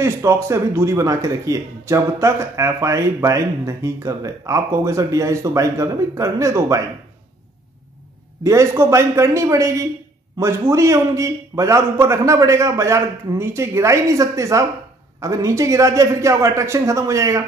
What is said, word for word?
Stock से अभी दूरी बना के रखिए जब तक एफ आई बाइंग नहीं कर रहे। आप कहोगे सर डी आईज तो बाइंग कर रहे, भाई करने दो बाइंग, डी आईज को बाइंग करनी पड़ेगी, मजबूरी है उनकी, बाजार ऊपर रखना पड़ेगा, बाजार नीचे गिरा ही नहीं सकते साहब। अगर नीचे गिरा दिया फिर क्या होगा, अट्रैक्शन खत्म हो जाएगा।